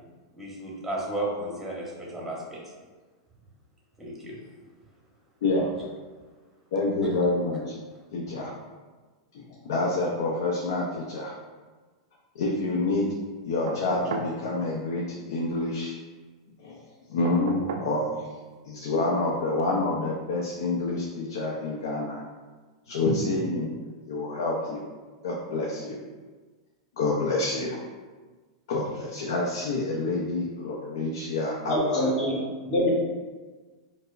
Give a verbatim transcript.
we should as well consider the spiritual aspect. Thank you. Yeah. Thank you very much, teacher. That's a professional teacher. If you need your child to become a great English, mm, or is one of the one of the best English teacher in Ghana, so see him, he will help you. God bless you. God bless you. God bless you. I see a lady, Lucretia.